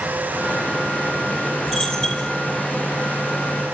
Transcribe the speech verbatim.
(no speech)